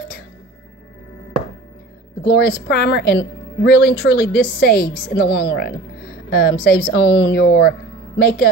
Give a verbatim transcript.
The Glorious Primer, and really and truly this saves in the long run. Um, saves on your makeup